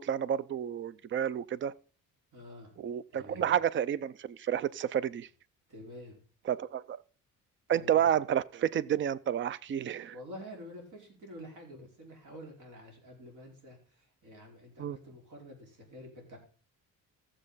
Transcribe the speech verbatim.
وطلعنا برضه جبال وكده، اه وكان كل تمام. حاجة تقريبا في في رحلة السفاري دي. تمام. طب- طب- طب. انت بقى انت لفيت الدنيا، انت بقى احكي لي. والله انا ما لفيتش كتير ولا حاجه، بس انا هقول لك على عش... قبل ما انسى. يا عم انت مم. عملت مقارنه بالسفاري بتاع